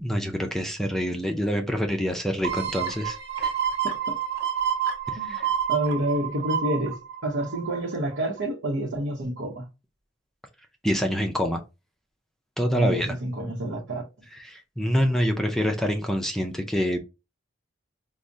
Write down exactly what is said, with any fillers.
No, yo creo que es terrible. Yo también preferiría ser rico entonces. A ver, a ver, ¿qué prefieres? ¿Pasar cinco años en la cárcel o diez años en coma? Diez años en coma, toda la No, que vida. cinco años en la cárcel. No, no, yo prefiero estar inconsciente que